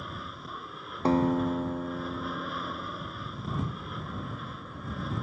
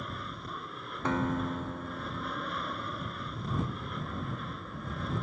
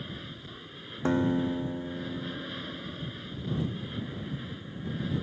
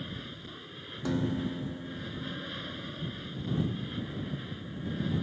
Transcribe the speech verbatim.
(no speech)